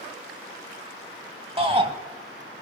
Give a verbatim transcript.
(no speech)